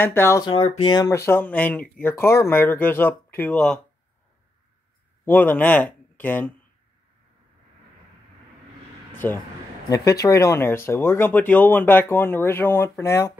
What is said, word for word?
ten thousand R P M or something, and your car motor goes up to uh, more than that, Ken. So, and it fits right on there. So we're going to put the old one back on, the original one for now.